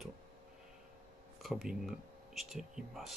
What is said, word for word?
と花瓶しています。